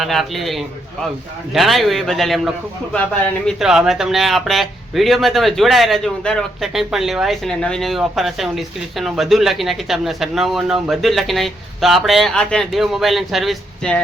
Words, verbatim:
અને આટલી જણાવ્યું એ બદલ એમનો ખૂબ ખૂબ આભાર. અને મિત્રો હવે તમને આપણે વિડીયોમાં તમે જોડાઈ રહેજો. હું દર વખતે કંઈ પણ લેવા આવીશ ને નવી નવી ઓફર હશે હું ડિસ્ક્રિપ્શનમાં બધું લખી નાખીશ. આપણે સરનામું બધું જ લખી નાખીશ. તો આપણે આ ત્યાં દેવ મોબાઈલ એન્ડ સર્વિસ